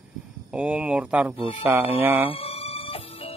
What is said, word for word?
Oh, mortar busanya